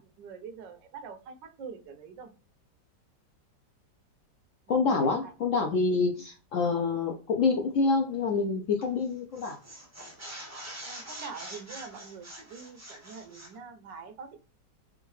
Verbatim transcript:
người bây giờ lại bắt đầu khai thác du lịch ở đấy rồi. Côn Đảo á, Côn Đảo thì uh, cũng đi cũng thiêng, nhưng mà mình thì không đi Côn Đảo. Côn Đảo hình như là mọi người chỉ đi kiểu như là đến vái Bắc